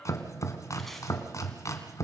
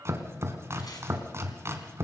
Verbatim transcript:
(no speech)